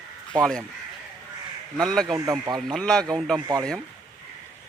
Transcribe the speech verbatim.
பாளையம், நல்ல கவுண்டம் பால் நல்ல கவுண்டம் பாளையம்